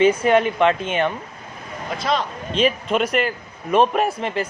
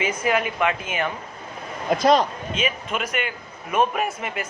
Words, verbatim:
पैसे वाली पार्टी हैं हम। अच्छा, ये थोड़े से लो प्राइस में पैसे